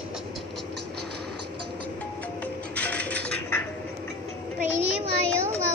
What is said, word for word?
Ini mayo